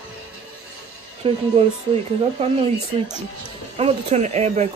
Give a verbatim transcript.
So we can go to sleep, because our partner needs sleepy. I'm about to turn the air back